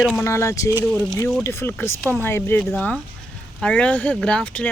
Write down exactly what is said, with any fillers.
ரொம்ப நாளாச்சு. இது ஒரு பியூட்டிஃபுல் கிறிஸ்பம் ஹைப்ரிட் தான். அழகு கிராஃப்ட்ல